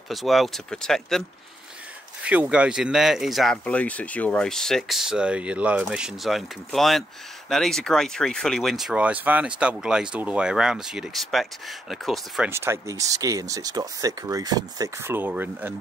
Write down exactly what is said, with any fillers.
as well to protect them. Fuel goes in there. It's AdBlue, so it's Euro six, so you're low emission zone compliant. Now these are grade three fully winterised van. It's double glazed all the way around as you'd expect, and of course the French take these skiing, so it's got thick roof and thick floor and, and